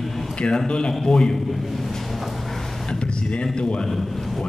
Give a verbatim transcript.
que dando el apoyo al presidente o al, o